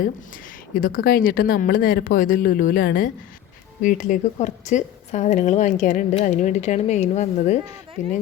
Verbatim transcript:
ഇതൊക്കെ കഴിഞ്ഞിട്ട് നമ്മൾ നേരെ പോയത് ലുലുവിലാണ്. വീട്ടിലേക്ക് കുറച്ച് സാധനങ്ങൾ വാങ്ങിക്കാനുണ്ട്, അതിന് വേണ്ടിയിട്ടാണ് മെയിൻ വന്നത്. പിന്നെ